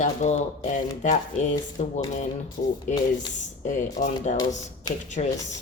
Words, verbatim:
double, and that is the woman who is uh, on those pictures.